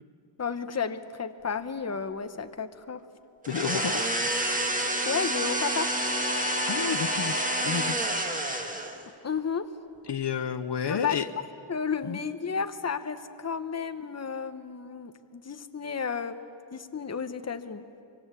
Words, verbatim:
Bah, vu que j'habite près de Paris, euh, ouais, c'est à quatre heures. C'est Europa? Ouais, j'ai mon papa. Ah, d'accord. Mhm. Et euh, Ah ouais, bah, je pense et... que le meilleur, ça reste quand même euh, Disney, euh, Disney aux États-Unis.